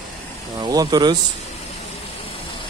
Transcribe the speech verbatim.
улантырыз.